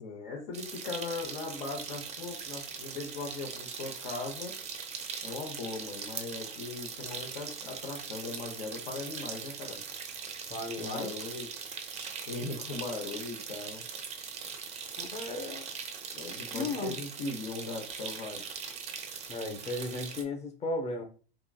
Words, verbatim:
Sim, essa de ficar na, na base, na sua, na, dentro do avião, na sua casa, é uma boa, mano. Mas aqui tem muita atração demasiada para animais, né, cara? Para animais? Com barulho e tal. É, depois que a gente viu um gatão, vai. É, infelizmente tem esses problemas.